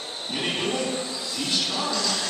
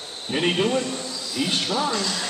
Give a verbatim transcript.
Can he do it? He's trying.